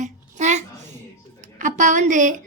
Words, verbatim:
அப்போ வந்து